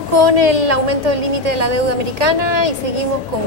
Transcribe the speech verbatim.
Con el aumento del límite de la deuda americana y seguimos con